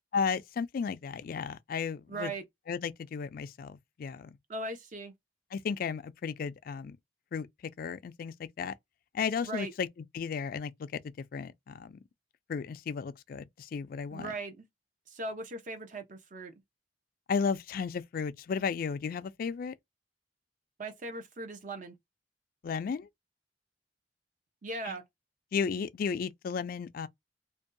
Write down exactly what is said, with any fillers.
Uh, something like that, yeah. I would Right. I would like to do it myself, yeah. Oh, I see. I think I'm a pretty good, um, fruit picker and things like that, and I'd also Right. just like to be there and, like, look at the different, um, fruit and see what looks good to see what I want. Right. So, what's your favorite type of fruit? I love tons of fruits. What about you? Do you have a favorite? My favorite fruit is lemon. Lemon? Yeah. Do you eat do you eat the lemon, uh